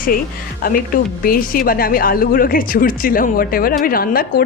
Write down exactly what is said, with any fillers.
সেই আমি একটু বেশি মানে আমি আলুগুলোকে ছুঁড়ছিলাম হোয়াট এভার, আমি রান্না